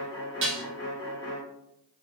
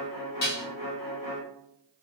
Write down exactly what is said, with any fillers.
(no speech)